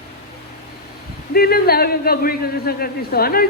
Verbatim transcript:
Hindi nang lagi ka buri ka sa Kristo. Ano